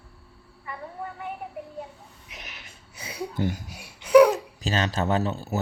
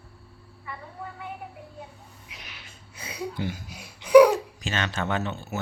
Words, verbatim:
ถามน้องว่าไม่ได้ไปเรียนพี่น้ำถามว่าน้อง